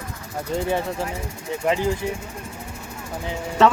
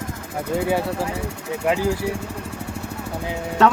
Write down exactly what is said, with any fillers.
આ જોઈ રહ્યા છો તમે જે ગાડીઓ છે અને